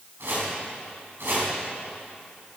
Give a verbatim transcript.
(no speech)